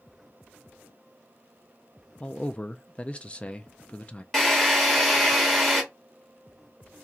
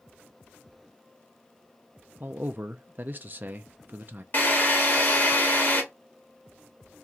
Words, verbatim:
all over, that is to say, for the time.